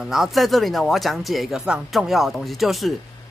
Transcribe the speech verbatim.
然后在这里呢，我要讲解一个非常重要的东西，就是